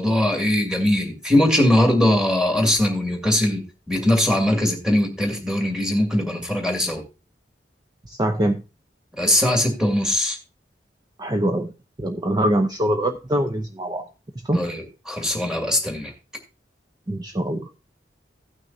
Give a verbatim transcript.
موضوع ايه جميل في ماتش النهارده. ارسنال ونيوكاسل بيتنافسوا على المركز الثاني والثالث في الدوري الانجليزي، ممكن نبقى نتفرج عليه سوا. الساعة كام؟ الساعه ستة ونص. حلو أوي. يلا أنا هرجع من الشغل اتغدى وننزل مع بعض قشطة؟ طيب خلصانه ابقى استنى. إن شاء الله.